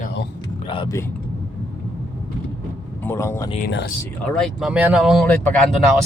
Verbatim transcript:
Oh, grabe. Mulang kanina si. Alright, mamaya na lang ulit pag ando na ako